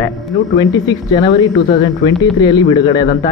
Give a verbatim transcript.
ಇನ್ನು twenty six January two thousand twenty three ಅಲ್ಲಿ ಬಿಡುಗಡೆಯಾದಂತಹ